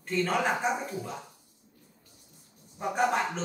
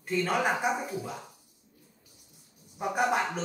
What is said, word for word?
thì nó là các cái thủ đoạn. Và các bạn đừng